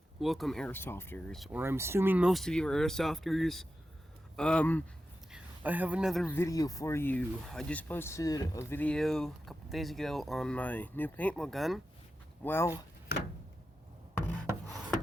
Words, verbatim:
Welcome airsofters, or I'm assuming most of you are airsofters. Um, I have another video for you. I just posted a video a couple days ago on my new paintball gun. Well,